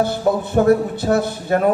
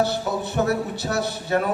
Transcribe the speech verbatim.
উৎসবের উচ্ছ্বাস যেন